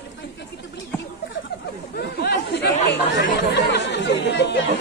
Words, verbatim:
Kita boleh buka.